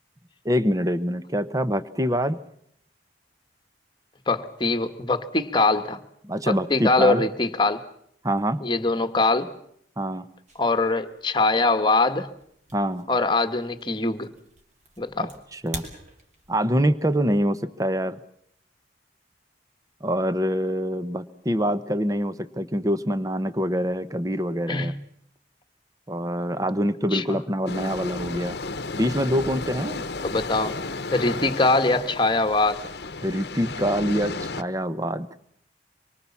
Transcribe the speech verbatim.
एक मिनट एक मिनट, क्या था? भक्तिवाद? भक्ति भक्ति काल था। अच्छा, भक्ति भक्ति काल और काल। रीति काल, हाँ हाँ। ये दोनों काल। हाँ और छायावाद हाँ। और आधुनिक युग। बताओ। अच्छा, आधुनिक का तो नहीं हो सकता यार। और अ, भक्तिवाद का भी नहीं हो सकता, क्योंकि उसमें नानक वगैरह है, कबीर वगैरह है। और आधुनिक तो बिल्कुल अच्छा, अपना और नया वाला हो गया। बीच में दो कौन से हैं? तो बताओ, रीति काल या छायावाद। रीति काल या छायावाद?